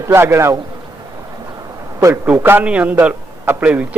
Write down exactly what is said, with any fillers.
કેટલા ગણાવું પણ ટૂંકાની અંદર આપણે વિચાર